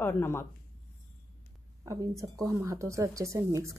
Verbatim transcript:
और नमक। अब इन सबको हम हाथों से अच्छे से मिक्स